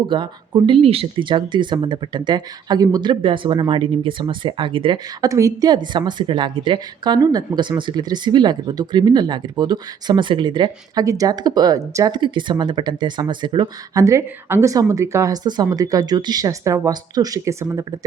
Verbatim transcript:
ಯೋಗ ಕುಂಡಲಿನಿ ಶಕ್ತಿ ಜಾಗೃತಿಗೆ ಸಂಬಂಧಪಟ್ಟಂತೆ ಹಾಗೆ ಮುದ್ರಾಭ್ಯಾಸವನ್ನು ಮಾಡಿ ನಿಮಗೆ ಸಮಸ್ಯೆ ಆಗಿದ್ದರೆ ಅಥವಾ ಇತ್ಯಾದಿ ಸಮಸ್ಯೆಗಳಾಗಿದ್ದರೆ, ಕಾನೂನಾತ್ಮಕ ಸಮಸ್ಯೆಗಳಿದ್ದರೆ, ಸಿವಿಲ್ ಆಗಿರ್ಬೋದು, ಕ್ರಿಮಿನಲ್ ಆಗಿರ್ಬೋದು ಸಮಸ್ಯೆಗಳಿದ್ದರೆ, ಹಾಗೆ ಜಾತಕ ಜಾತಕಕ್ಕೆ ಸಂಬಂಧಪಟ್ಟಂತೆ ಸಮಸ್ಯೆಗಳು ಅಂದರೆ ಅಂಗಸಾಮುದ್ರಿಕ, ಹಸ್ತ ಸಾಮುದ್ರಿಕ, ಜ್ಯೋತಿಷ್ಶಾಸ್ತ್ರ, ವಾಸ್ತುಶಾಸ್ತ್ರಕ್ಕೆ ಸಂಬಂಧಪಟ್ಟಂತೆ